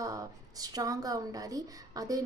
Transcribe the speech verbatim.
స్ట్రాంగ్గా ఉండాలి. అదే